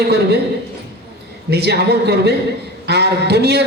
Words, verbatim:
করবে, নিজে আমল করবে আর দুনিয়া